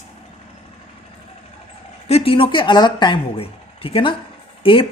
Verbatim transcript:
तो ये तीनों के अलग अलग टाइम हो गए, ठीक है ना। ए